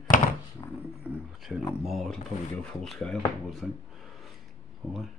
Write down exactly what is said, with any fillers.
I'll turn on more, it'll probably go full scale, I would think. Probably.